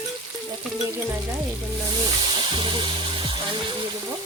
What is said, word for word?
যাতে লেগে না যায়, এই জন্য আমি একটু পানি দিয়ে দেবো।